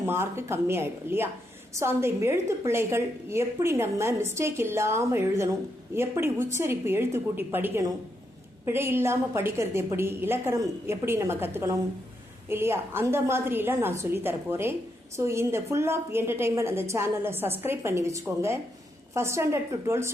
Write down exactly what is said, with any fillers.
Mark கம்மியாயிடும் இல்லையா. So அந்த எழுத்து பிழைகள் எப்படி நம்ம மிஸ்டேக் இல்லாமல் எழுதணும், எப்படி உச்சரிப்பு எழுத்து கூட்டி படிக்கணும், பிழை இல்லாமல் படிக்கிறது எப்படி, இலக்கணம் எப்படி நம்ம கற்றுக்கணும் இல்லையா, அந்த மாதிரிலாம் நான் சொல்லித்தரப்போகிறேன். ஸோ இந்த ஃபுல் ஆஃப் என்டர்டைன்மெண்ட் அந்த சேனலை சப்ஸ்கிரைப் பண்ணி வச்சுக்கோங்க. First standard to twelfth